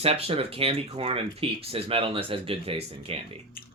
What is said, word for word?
exception of candy corn and Peeps, his metalness has good taste in candy.